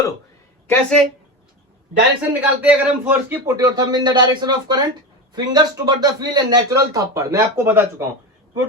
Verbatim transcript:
चलो कैसे डायरेक्शन निकालते हैं अगर हम फोर्स की, put your thumb in the direction of current, fingers toward the field and natural थप्पड़। मैं आपको बता चुका हूं, पुट